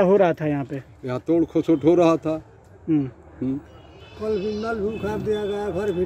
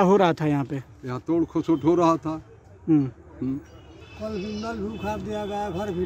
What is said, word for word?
हो रहा था यहाँ पे? यहाँ तोड़ खसोट हो रहा था। कल भी नल भी उखाड़ दिया गया, घर भी